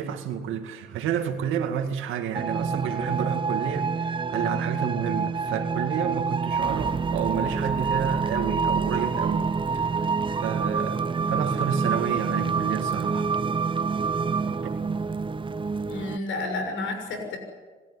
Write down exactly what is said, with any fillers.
احسن من الكليه، عشان انا في الكليه ما عملتش حاجه يعني. انا اصلا ما كنتش بحب اروح الكليه الا على الحاجات المهمه، فالكليه ما كنتش اعرف او ماليش حد فيها قوي او قريب قوي، فانا اختار الثانويه عن الكليه الصراحه. مم، لا لا انا عكسك.